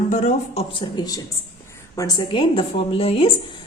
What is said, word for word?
number of observations. Once again, the formula is